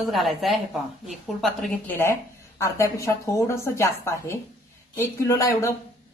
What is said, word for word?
घालायचं आहे. हे पहा, एक फुल पात्र घेतलेलं आहे, अर्ध्यापेक्षा थोडंसं जास्त आहे. एक किलोला एवढं